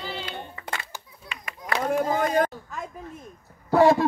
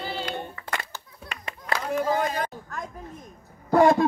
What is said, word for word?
I believe.